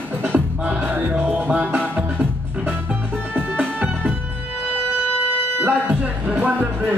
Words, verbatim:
Mario, ma la gente quando è